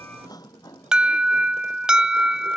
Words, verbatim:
(no speech)